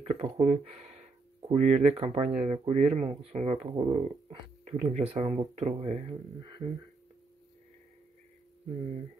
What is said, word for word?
Походу курьерде компанияда курьермін, сонда походу төлем жасаған болып тұр ғой.